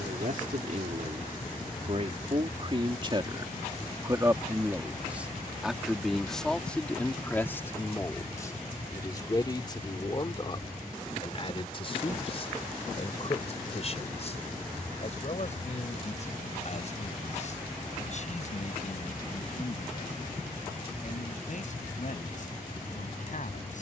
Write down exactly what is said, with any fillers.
rested England for a full cream cheddar put up in loaves. After being salted and pressed in molds, it is ready to be warmed up and added to soups and cooked dishes, as well as being eaten as is. A cheese-making ingredient, and is based meant on cows